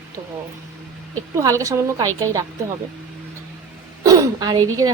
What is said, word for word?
তো একটু হালকা সামান্য কাই কাই রাখতে হবে। আর এদিকে